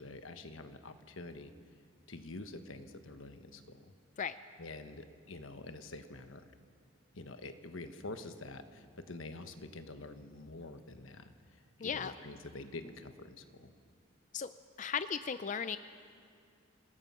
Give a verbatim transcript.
They actually have an opportunity to use the things that they're learning in school. Right. And, you know, in a safe manner. You know, it, it reinforces that, but then they also begin to learn more than that. Yeah. Know, things that they didn't cover in school. So how do you think learning